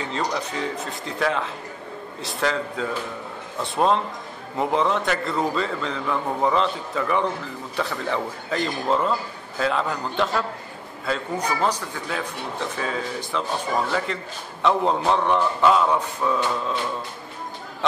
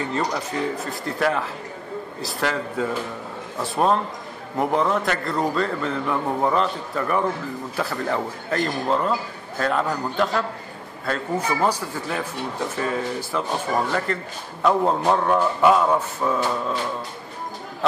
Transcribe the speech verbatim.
يبقى في في افتتاح استاد أسوان مباراة تجربية من مباراة التجارب للمنتخب الأول. أي مباراة هيلعبها المنتخب هيكون في مصر تتلعب في في استاد أسوان، لكن أول مرة أعرف